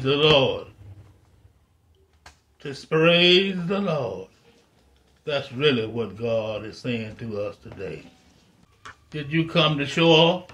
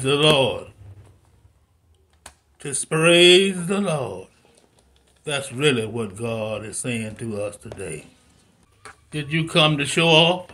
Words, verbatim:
the Lord. Just praise the Lord. That's really what God is saying to us today. Did you come to show off?